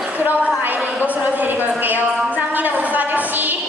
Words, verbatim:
그럼 과일을 이곳으로 데리고 올게요. 감사합니다, 목사님 씨.